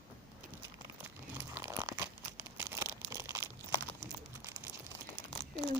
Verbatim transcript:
Şunu